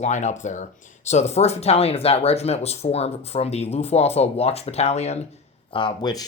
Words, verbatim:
line up there. So the first battalion of that regiment was formed from the Luftwaffe Watch Battalion, uh, which